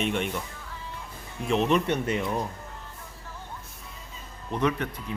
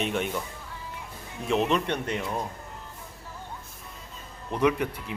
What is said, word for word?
이거 이거 이게 오돌뼈인데요. 오돌뼈 튀김